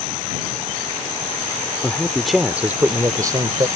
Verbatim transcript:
A happy chance is putting them at the same place.